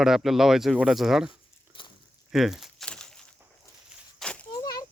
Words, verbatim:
झाड आहे आपल्याला लावायचं वडाचं झाड हे